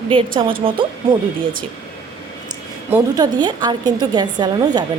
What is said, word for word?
দেড় চামচ মতো মধু দিয়েছি। মধুটা দিয়ে আর কিন্তু গ্যাস জ্বালানো যাবে